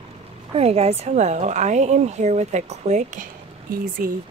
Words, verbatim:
Alright guys, hello. I am here with a quick, easy